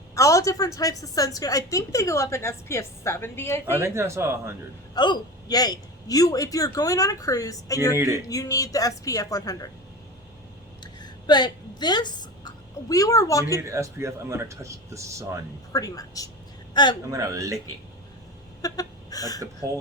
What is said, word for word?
All different types of sunscreen. I think they go up in S P F seventy, I think. I think I saw one hundred. Oh, yay. You, if you're going on a cruise, and you you're, need it. You need the S P F one hundred. But this, we were walking... You need S P F, I'm going to touch the sun. Pretty much. Um, I'm going to lick it. Like the pole